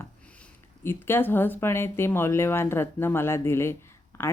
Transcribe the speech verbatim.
इतक्या सहजपणे ते मौल्यवान रत्न मला दिले